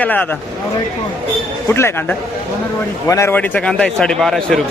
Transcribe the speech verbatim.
दादा कुठला आहे कांदा? वनरवाडीचा कांदा आहे साडे बाराशे रुपये.